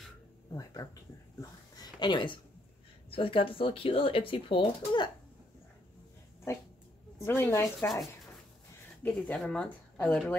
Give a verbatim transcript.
Oh, I burped. Anyways, so it's got this little cute little Ipsy pull. Look at that. It's like really nice bag. I get these every month. I literally